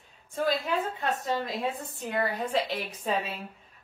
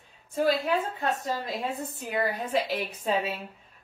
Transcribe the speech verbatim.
So it has a custom, it has a sear, it has an egg setting.